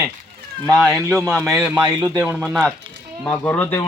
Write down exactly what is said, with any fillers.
మా ఇండ్లు మా మా ఇల్లు దేవుడు మన్నాథ్, మా గొర్రె దేవుడు